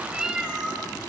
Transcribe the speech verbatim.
(no speech)